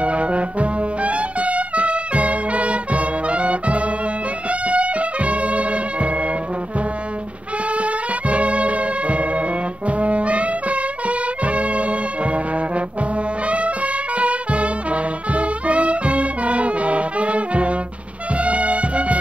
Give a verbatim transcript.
(no speech)